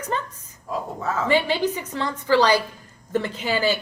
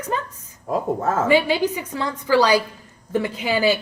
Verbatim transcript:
Six months. Oh, wow. Maybe six months for like the mechanic